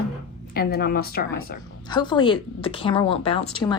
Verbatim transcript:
and then I'm gonna start my circle. Hopefully it, the camera won't bounce too much